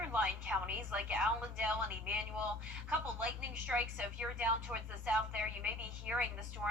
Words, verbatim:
line counties like Allendale and Emmanuel. A couple lightning strikes, so if you're down towards the south there, you may be hearing the storm